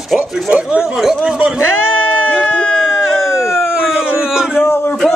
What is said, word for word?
Oh, big money, big money, big money. Hey!